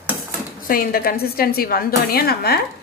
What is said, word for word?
So இந்த consistency வந்தோனே நம்ம